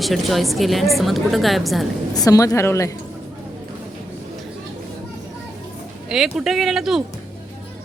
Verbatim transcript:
Shirt choice केले आणि समत कुठं गायब झालाय? समत हरवलाय. ए कुठं गेलेला तू?